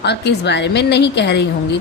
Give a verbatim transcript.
और किस बारे में नहीं कह रही होंगी।